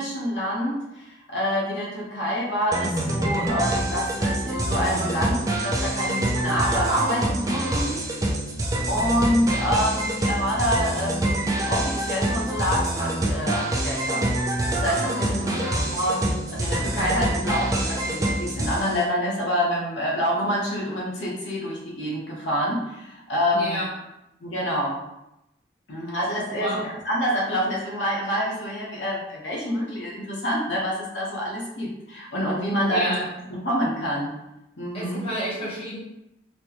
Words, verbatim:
Land äh, wie der Türkei war es so, äh, dass es in so einem Land, dass da keine Knabe arbeiten konnten. Und ähm, er war da ähm, offiziell Konsulatsangestellter. Das heißt, dass in der Türkei halt blau, wie es in anderen Ländern ist, aber mit dem äh, blauen Nummernschild und mit dem C C durch die Gegend gefahren. Ähm, ja. Genau. Also es ist wow. ganz anders abgelaufen, deswegen war ich so, ja, welche Möglichkeiten, interessant, ne, was es da so alles gibt und, und wie man da ja. kommen kann. Mhm. Es sind halt echt verschieden,